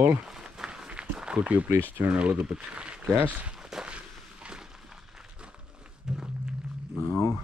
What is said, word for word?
Could you please turn a little bit gas? No.